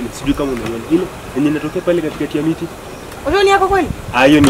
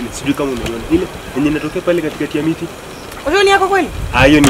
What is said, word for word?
Sijui kama unaiona ile yenye inatokea pale katikati ya miti. Unaona yako kweli? Ah, hiyo ni